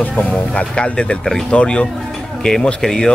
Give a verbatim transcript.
Como alcaldes del territorio, que hemos querido